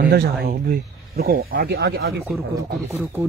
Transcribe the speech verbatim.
अंदर जा रहा हूँ। रुको, आगे आगे आगे रुको रुको रुको रुको रुको